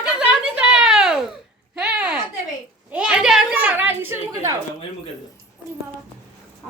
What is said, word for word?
হ্যাঁ এই যে দাও রাজেশের মুখে দাও এর মুখে দাও ওরে বাবা